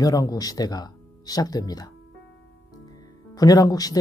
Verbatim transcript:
분열왕국 시대가 시작됩니다. 분열왕국 시대